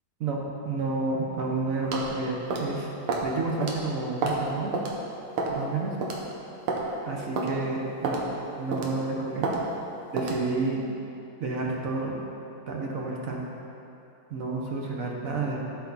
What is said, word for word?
No, no, aún no he armado directos. Le llevo haciendo como una hora, más o menos. Así que no, no tengo que decidí dejar todo tal y como está, no solucionar nada